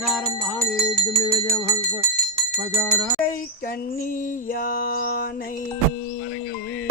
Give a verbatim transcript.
கன்னியானை